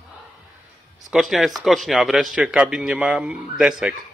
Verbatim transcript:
Skocznia jest skocznia, a wreszcie kabin nie ma desek.